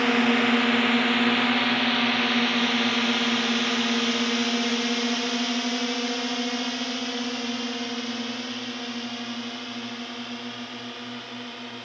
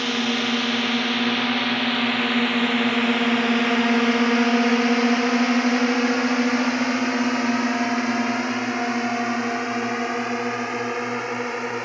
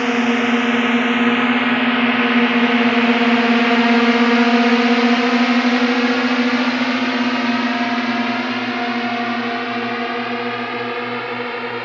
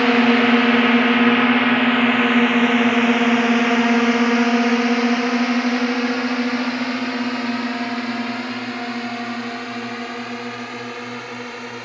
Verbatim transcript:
(no speech)